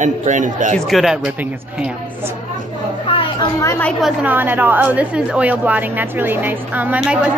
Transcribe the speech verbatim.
And Brandon's dad. He's good at ripping his pants. Hi, um, my mic wasn't on at all. Oh, this is oil blotting. That's really nice. Um, my mic wasn't